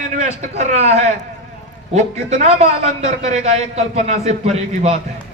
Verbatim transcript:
Invest कर रहा है, वो कितना माल अंदर करेगा, एक कल्पना से परे की बात है।